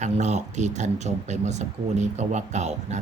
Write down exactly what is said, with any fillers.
ข้างนอกที่ท่านชมไปเมื่อสักครู่นี้ก็ว่าเก่านะ